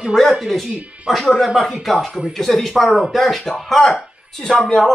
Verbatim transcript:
Ti volete sì, ma ci vorrebbe anche il casco perché se ti sparano in testa, eh, si sa mia